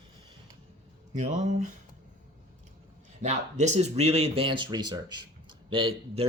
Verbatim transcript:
You know, now, this is really advanced research. There